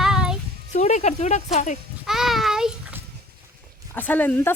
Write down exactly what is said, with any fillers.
చూడు ఇక్కడ చూడు ఒకసారి అసలు ఎంత